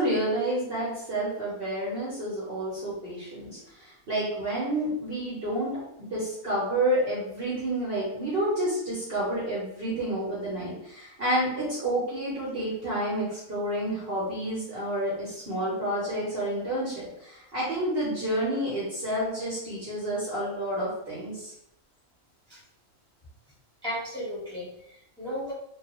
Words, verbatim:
Realize that self awareness is also patience. Like when we don't discover everything, like we don't just discover everything over the night, and it's okay to take time exploring hobbies or small projects or internship. I think the journey itself just teaches us a lot of things. Absolutely. No